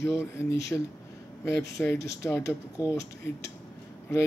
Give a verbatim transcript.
your initial website startup cost. It